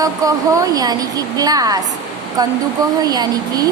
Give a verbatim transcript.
कहो यानी कि ग्लास, कंदुकह यानी कि